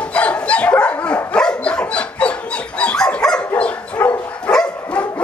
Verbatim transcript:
(no speech)